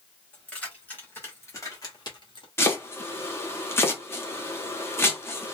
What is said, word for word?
(no speech)